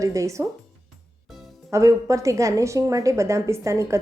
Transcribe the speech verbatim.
કરી દઈશું। હવે ઉપરથી ગાર્નિશિંગ માટે બદામ પિસ્તાની